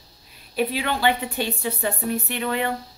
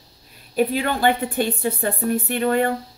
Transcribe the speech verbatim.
If you don't like the taste of sesame seed oil,